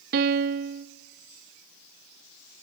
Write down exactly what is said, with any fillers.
(no speech)